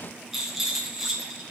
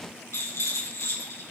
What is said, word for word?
(no speech)